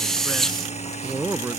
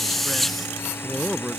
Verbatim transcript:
Red. Moreover,